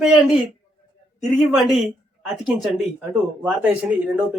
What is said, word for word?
తిప్పేయండి, తిరిగి ఇవ్వండి, అతికించండి అంటూ వార్త వేసింది రెండో